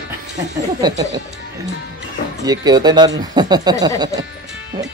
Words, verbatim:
Việt kiều Tây Ninh.